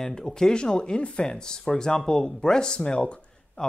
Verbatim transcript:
And occasional infants, for example, breast milk, uh,